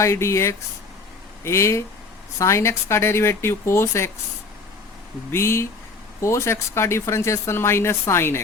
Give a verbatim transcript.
By D x, A sine x का derivative cos x, B cos x का differentiation minus sine x.